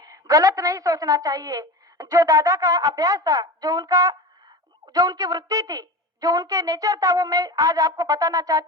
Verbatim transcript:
गलत नहीं सोचना चाहिए। जो दादा का अभ्यास था, जो उनका जो उनकी वृत्ति थी, जो उनके नेचर था, वो मैं आज आपको बताना चाहती